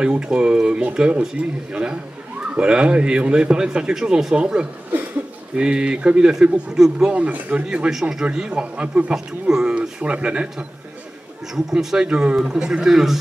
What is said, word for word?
Et autres euh, menteurs aussi, il y en a. Voilà, et on avait parlé de faire quelque chose ensemble. Et comme il a fait beaucoup de bornes de livres, échanges de livres, un peu partout euh, sur la planète, je vous conseille de consulter le